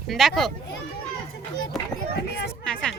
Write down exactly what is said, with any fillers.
देखो हां सांग